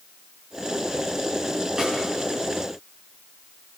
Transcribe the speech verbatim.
(no speech)